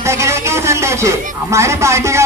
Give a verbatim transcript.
तगड़े की संदेश हमारी पार्टी का